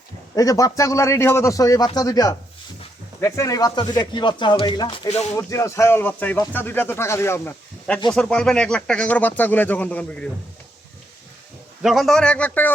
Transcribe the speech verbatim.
এই যে বাচ্চাগুলা রেডি হবে দর্শক, এই বাচ্চা দুইটা দেখছেন, এই বাচ্চা দুইটা কি বাচ্চা হবে এগুলা, এটা অরিজিনাল ছায়াল বাচ্চা। এই বাচ্চা দুইটা তো টাকা দিবে আপনার, এক বছর পালবেন এক লাখ টাকা করে বাচ্চাগুলো যখন তখন বিক্রি হবে, যখন তখন এক লাখ টাকা